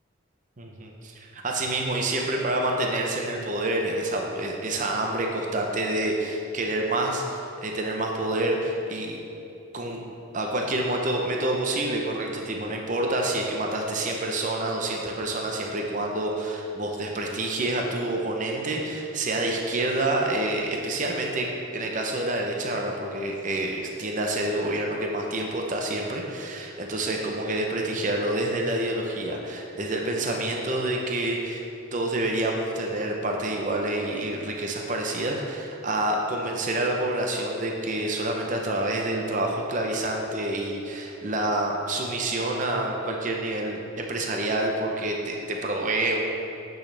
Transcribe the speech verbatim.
Ujú. Asimismo, y siempre para mantenerse en el poder, esa, esa hambre constante de querer más, de tener más poder y con a cualquier método, método posible, correcto, tipo, no importa si es que mataste cien personas, doscientas personas, siempre y cuando vos desprestigies a tu oponente, sea de izquierda, eh, especialmente en el caso de la derecha, ¿verdad? Porque eh, tiende a ser el gobierno que más tiempo está siempre. Entonces, como que desprestigiarlo desde la ideología, desde el pensamiento de que todos deberíamos tener partes iguales y, y riquezas parecidas, a convencer a la población de que solamente a través del trabajo esclavizante y la sumisión a cualquier nivel empresarial, porque te, te provee